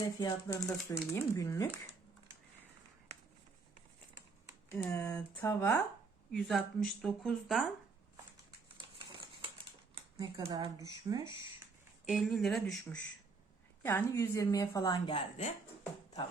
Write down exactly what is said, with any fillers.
Fiyatlarını da söyleyeyim günlük. Ee, tava yüz altmış dokuzdan ne kadar düşmüş? elli lira düşmüş. Yani yüz yirmiye falan geldi.